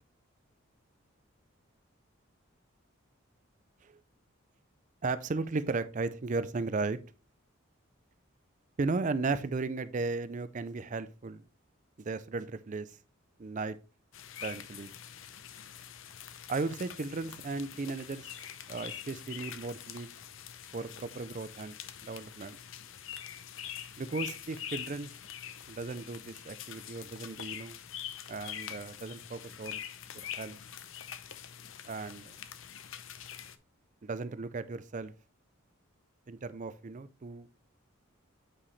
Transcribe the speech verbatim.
Absolutely correct. I think you are saying right. You know, a nap during a day, you know, can be helpful. They shouldn't replace night time sleep. I would say children and teenagers uh, especially need more sleep for proper growth and development. Because if children doesn't do this activity or doesn't do, you know, and uh, doesn't focus on your health and doesn't look at yourself in terms of, you know, to